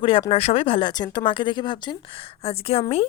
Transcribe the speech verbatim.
করি আপনারা সবাই ভালো আছেন। তো মাকে দেখে ভাবছেন আজকে আমি